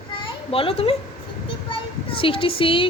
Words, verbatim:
বলো তুমি sixty six